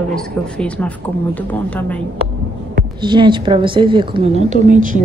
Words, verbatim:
vez que eu fiz, mas ficou muito bom também. Gente, pra vocês verem como eu não tô mentindo,